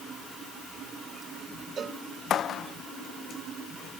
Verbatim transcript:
(no speech)